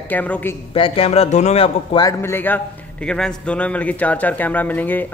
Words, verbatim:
कैमरों की back camera दोनों में आपको क्वाड मिलेगा। ठीक है फ्रेंड्स, दोनों में मिलकर चार चार कैमरा मिलेंगे।